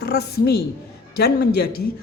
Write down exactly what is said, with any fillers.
resmi dan menjadi